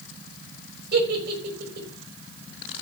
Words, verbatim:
(no speech)